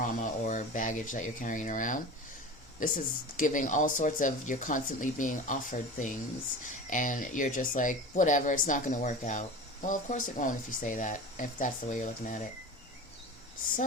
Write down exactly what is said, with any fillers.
trauma or baggage that you're carrying around. This is giving all sorts of, you're constantly being offered things, and you're just like, whatever, it's not going to work out. Well, of course it won't if you say that, if that's the way you're looking at it. So